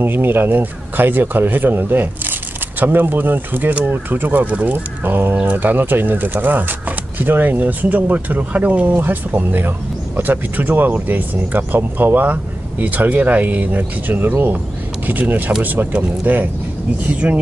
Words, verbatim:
중심이라는 가이드 역할을 해줬는데, 전면부는 두 개로 두 조각으로 어, 나눠져 있는 데다가 기존에 있는 순정 볼트를 활용할 수가 없네요. 어차피 두 조각으로 되어 있으니까 범퍼와 이 절개 라인을 기준으로 기준을 잡을 수밖에 없는데, 이 기준이